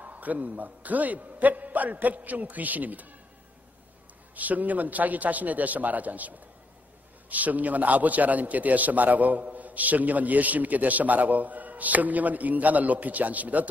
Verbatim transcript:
그건 막 거의 백발백중 귀신입니다. 성령은 자기 자신에 대해서 말하지 않습니다. 성령은 아버지 하나님께 대해서 말하고, 성령은 예수님께 대해서 말하고, 성령은 인간을 높이지 않습니다.